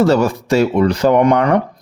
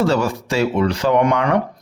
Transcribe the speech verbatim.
ദിവസത്തെ ഉത്സവമാണ്.